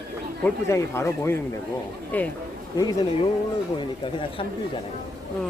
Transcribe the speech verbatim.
골프장이 바로 보이는 데고 네. 여기서는 요로 보이니까 그냥 삼 뷰잖아요. 음.